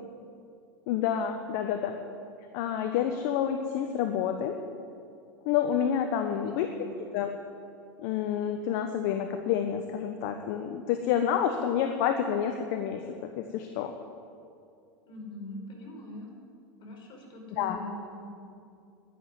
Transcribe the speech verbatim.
Да, да-да-да. А, я решила уйти с работы. Ну, у меня там были какие-то, м, финансовые накопления, скажем так. Н то есть я знала, что мне хватит на несколько месяцев, если что. Мгм. Понимаю. Хорошо, что Да. ты, м